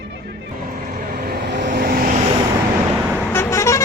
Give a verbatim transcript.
(no speech)